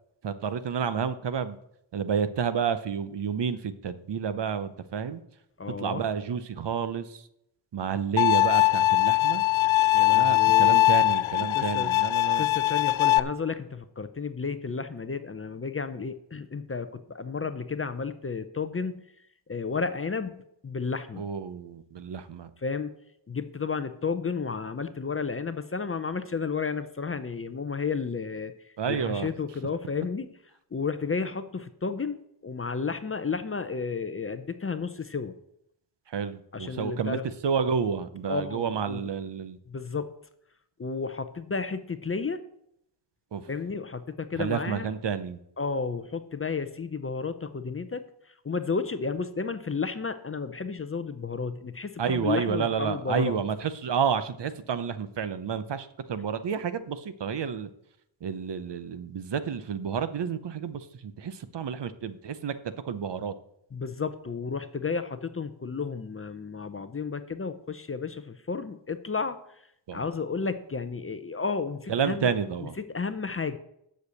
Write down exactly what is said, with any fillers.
فاضطريت ان انا اعملها مكعبه. انا بيتها بقى في يومين في التتبيله بقى، وانت فاهم، تطلع بقى جوسي خالص مع الليه بقى بتاعت اللحمه. لا كلام تاني، كلام تاني. لا لا لا قصه تانية خالص. انا عايز اقول لك انت فكرتني بلية اللحمه ديت. انا لما باجي اعمل ايه انت كنت مره قبل كده عملت طاجن آه، ورق عنب باللحمه، اوه باللحمه. فاهم؟ جبت طبعا الطاجن وعملت الورق العنب، بس انا ما ما عملتش انا الورق العنب الصراحه، يعني ماما هي اللي اللي ايوه حشيته كده اهو، فاهمني؟ ورحت جاي حاطه في الطاجن ومع اللحمه. اللحمه آه، اديتها نص سوا حلو. عشان وسو اللي كملت تعرف. السوا جوه بقى اه جوه مع ال ال- ال- بالظبط. وحطيت بقى حته ليا، اوف. فاهمني؟ وحطيتها كده خليها في معاها. مكان تاني. اه وحط بقى يا سيدي بهاراتك ودنيتك، وما تزودش. يعني بص، دايما في اللحمه انا ما بحبش ازود البهارات، ان تحس بطعم ايوه ايوه، اللحمه لا مش لا طعم لا ايوه، ما البهارات. تحسش اه عشان تحس بطعم اللحم فعلا. ما ينفعش تكتر البهارات، هي حاجات بسيطه. هي ال... ال... ال... ال- بالذات اللي في البهارات دي لازم يكون حاجات بسيطه عشان تحس بطعم اللحم، مش تحس انك تاكل بهارات. بالظبط. ورحت جاي حاططهم كلهم مع بعضهم بقى كده، وخش يا باشا في الفرن اطلع. طبعا عاوز اقول لك يعني اه ونسيت كلام اهم تاني طبعا. نسيت اهم حاجه.